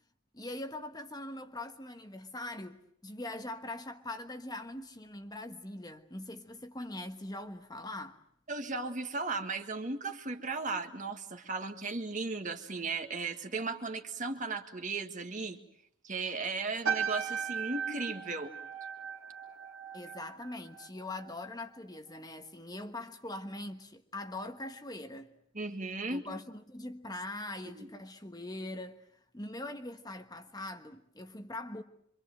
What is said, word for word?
E aí eu tava pensando no meu próximo aniversário de viajar pra Chapada da Diamantina, em Brasília. Não sei se você conhece, já ouviu falar? Eu já ouvi falar, mas eu nunca fui pra lá. Nossa, falam que é lindo, assim, é, é- você tem uma conexão com a natureza ali, que é, é um negócio assim incrível. Exatamente. E eu adoro natureza, né? Assim, eu particularmente adoro cachoeira. Eu Uhum. gosto muito de praia, de cachoeira. No meu aniversário passado, eu fui para Búzios.